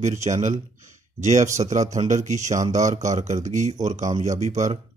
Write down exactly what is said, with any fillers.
फिर चैनल जे एफ सत्रह थंडर की शानदार कारकर्दगी और कामयाबी पर